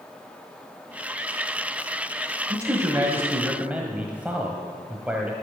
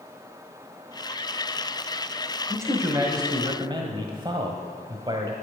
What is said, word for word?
"What's the dramatic speed recommend me to follow?" inquired